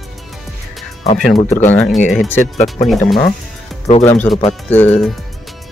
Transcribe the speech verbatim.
Option கொடுத்துருக்காங்க. இங்கே headset plug பண்ணிட்டோம்னா ப்ரோக்ராம்ஸ் ஒரு பத்து